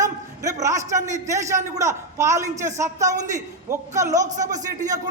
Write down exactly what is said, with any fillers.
రేపు రాష్ట్రాన్ని దేశాన్ని కూడా పాలించే సత్తా ఉంది. ఒక్క లోక్సభ సీటు